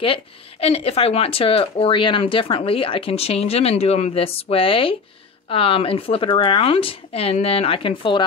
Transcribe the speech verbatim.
pocket. And if I want to orient them differently, I can change them and do them this way um, and flip it around. And then I can fold out